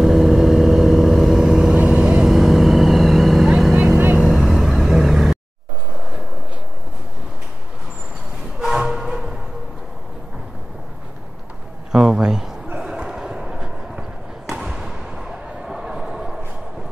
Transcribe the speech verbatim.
ओ भाई